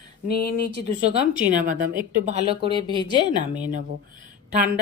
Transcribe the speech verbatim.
নিয়ে নিয়েছি দুশো গ্রাম চীনাবাদাম, একটু ভালো করে ভেজে নামিয়ে নেব। ঠান্ডা